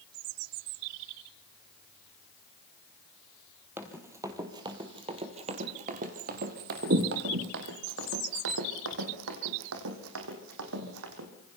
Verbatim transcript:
(no speech)